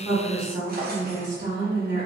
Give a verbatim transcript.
of herself and Gaston and their